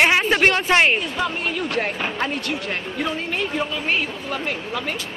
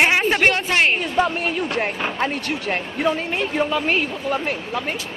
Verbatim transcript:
It has to be on tape. It's about me and you, Jay. I need you, Jay. You don't need me? You don't love me? You don't love me? You love me?